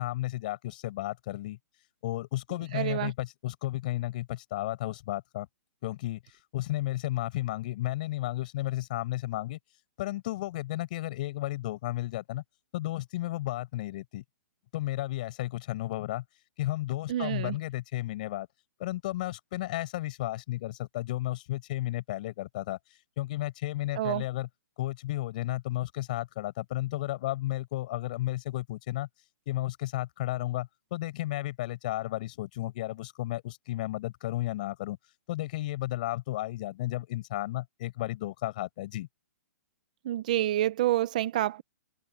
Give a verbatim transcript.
सामने से जाके उससे बात कर ली और उसको भी कहीं अरे न वाह! कहीं पछ उसको भी कहीं न कहीं पछतावा था उस बात का, क्योंकि उसने मेरे से माफ़ी माँगी, मैंने नहीं माँगी, उसने मेरे से सामने से माँगी। परंतु वो कहते हैं ना कि अगर एक बारी धोखा मिल जाता है ना, तो दोस्ती में वो बात नहीं रहती। तो मेरा भी ऐसा ही कुछ अनुभव रहा कि हम दोस्त तो हम हुँ। बन गए थे छह महीने बाद, परंतु अब मैं उस पे ना ऐसा विश्वास नहीं कर सकता जो मैं उसपे छह महीने पहले करता था। क्योंकि मैं छह महीने ओह! पहले अगर कुछ भी हो जाए ना, तो मैं उसके साथ खड़ा था। परंतु अगर अब अब मेरे को अगर अब मेरे से कोई पूछे ना कि मैं उसके साथ खड़ा रहूँगा, तो देखिए मैं भी पहले चार बारी सोचूँगा कि यार अब उसको मैं उसकी मैं मदद करूँ या ना करूँ। तो देखिए ये बदलाव तो आ ही जाते हैं जब इंसान ना एक बारी धोखा खाता है। जी। जी, ये तो सही कहा आप